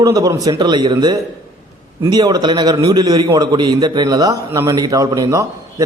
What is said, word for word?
திருவனந்தபுரம் சென்ட்ரலில் இருந்து இந்தியாவோட தலைநகர் நியூ டெல்லி வரைக்கும் ஓடக்கூடிய இந்த ட்ரெயினில் தான் நம்ம இன்னைக்கு டிராவல் பண்ணியிருந்தோம்.